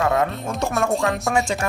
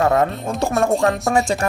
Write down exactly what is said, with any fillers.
saran untuk melakukan pengecekan